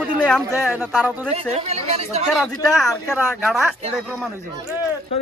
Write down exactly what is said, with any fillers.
দিলে আনছে তারাও তো দেখছে কেরা যেটা আর কেরা গাড়া এটাই প্রমাণ হয়ে যাবে।